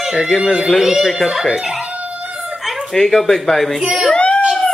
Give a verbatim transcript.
Here, give him his gluten-free cupcake. Here you go, big baby.